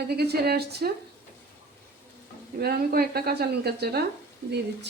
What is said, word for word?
এদিকে ছেড়ে আসছে। এবার আমি কয়েকটা কাঁচা লঙ্কা চারা দিয়ে দিচ্ছি।